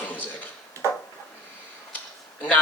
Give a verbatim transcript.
Music.